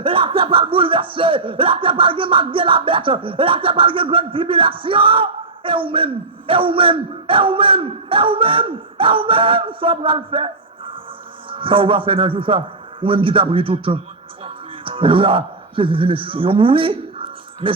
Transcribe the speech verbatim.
la terre va bouleverser, la terre va malgré la bête, la terre va grande tribulation, et ou même, et ou même, et ou même, et ou même, et ou même, ça va le faire. Ça on va faire dans tout ça, ou même qui t'a pris tout le temps. Et là, Jésus dit, mais si on mourit, mais